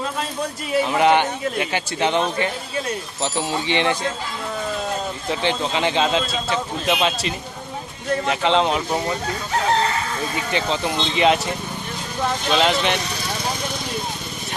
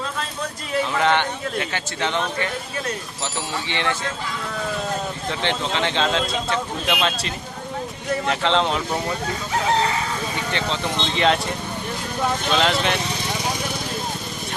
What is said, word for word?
আমরা দেখাচ্ছি দাদাবাবুকে কত মুরগি এনেছে। ভিতরটা দোকানে গাদা ঠিকঠাক খুলতে পারছি না, দেখালাম অল্প মধ্যে। ওই দিকটায় কত মুরগি আছে, চলে আসবেন।